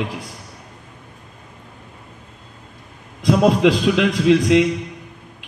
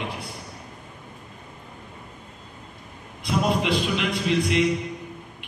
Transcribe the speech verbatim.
Some of the students will say,